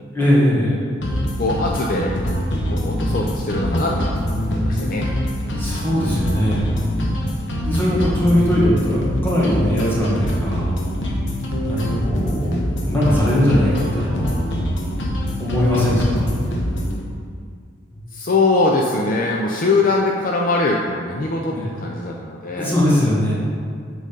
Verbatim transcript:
ええこう圧でこう落とそうとしてるのかなって思いましたね。そうですよね。それも特徴の一人だったらかなりのやつなんで、なんかされるんじゃないかって思いませんでしたか？そうですね。もう集団で絡まれる何事って感じだったので。そうですよね。